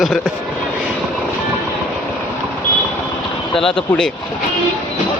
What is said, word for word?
चला आता पुढे.